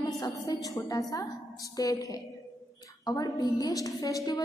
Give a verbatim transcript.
में सबसे छोटा सा स्टेट है। Our biggest festival